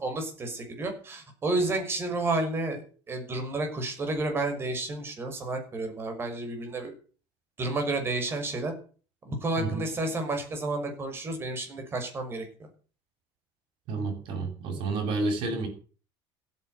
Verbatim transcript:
Onda strese giriyor. O yüzden kişinin ruh haline, e, durumlara, koşullara göre ben de değiştiğini düşünüyorum. Sana hak veriyorum abi. Bence birbirine duruma göre değişen şeyler. Bu konu Hı hakkında hı. istersen başka zamanda konuşuruz. Benim şimdi kaçmam gerekiyor. Tamam tamam. O zaman haberleşelim.